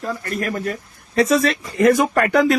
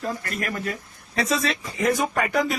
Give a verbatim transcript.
आणि हे म्हणजे ह्याचं जे हे जो पॅटर्न